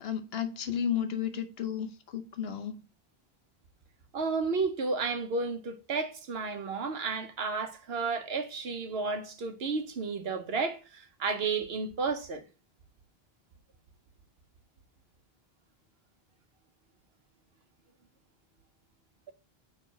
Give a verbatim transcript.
I'm actually motivated to cook now. Oh, me too. I'm going to text my mom and ask her if she wants to teach me the bread again in person.